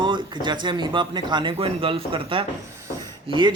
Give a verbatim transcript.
तो जैसे अमीबा अपने खाने को इनगल्फ करता है, ये